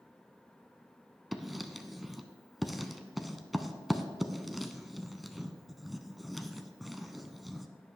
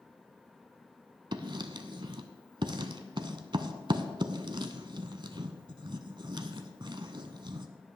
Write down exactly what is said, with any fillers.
(no speech)